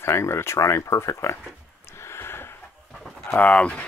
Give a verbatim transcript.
thing that it's running perfectly. Um,